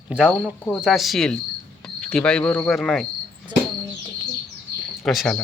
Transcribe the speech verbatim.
जाऊ नको, जाशील ती बाई बरोबर नाही. कशाला?